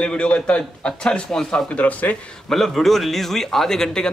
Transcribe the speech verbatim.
video का इतना अच्छा रिस्पॉन्स था आपकी तरफ से, मतलब वीडियो रिलीज हुई आधे घंटे के